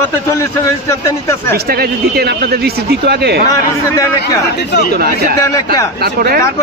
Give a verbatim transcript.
চল্লিশ টাকা নিতেছে বিশ টাকা দিতেন আপনাদের রিসিপ্ট দিত আগে না রিসিপ্ট দেন না তারপরে